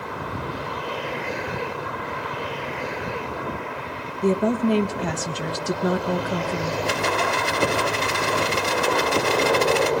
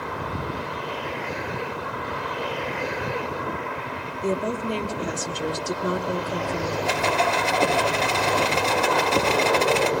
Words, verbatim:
The above-named passengers did not all come from London.